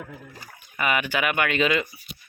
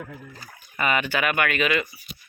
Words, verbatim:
আর যারা বাড়িঘর